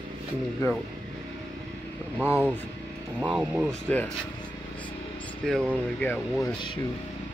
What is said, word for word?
There we go. I'm, all, I'm almost there. Still only got one shoe.